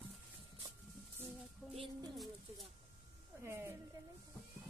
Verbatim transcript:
えー